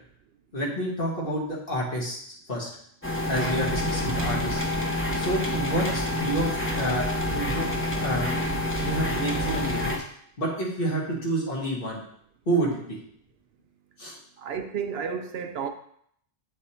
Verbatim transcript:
Let me talk about the artists first, as we are discussing the artists. So, what's your uh, favorite? Uh, you have to name so many, but if you have to choose only one, who would it be? I think I would say Tom.